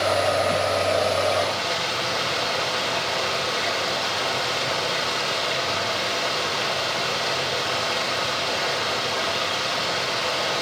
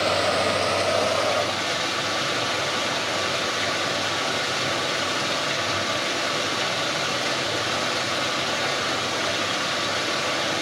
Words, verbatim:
(no speech)